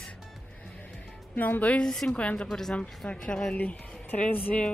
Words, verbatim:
Não, dois e cinquenta, por exemplo, tá aquela ali. treze euros.